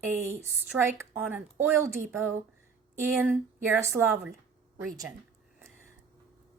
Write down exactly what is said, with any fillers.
a strike on an oil depot in Yaroslavl region.